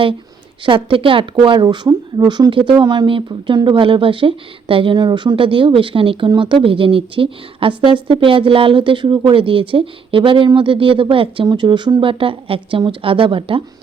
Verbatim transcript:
সাত থেকে আট কোয়া রসুন, রসুন খেতেও আমার মেয়ে প্রচণ্ড ভালোবাসে, তাই জন্য রসুনটা দিয়েও বেশ খানিকক্ষণ মতো ভেজে নিচ্ছি। আস্তে আস্তে পেঁয়াজ লাল হতে শুরু করে দিয়েছে। এবার এর মধ্যে দিয়ে দেবো এক চামচ রসুন বাটা, এক চামচ আদা বাটা,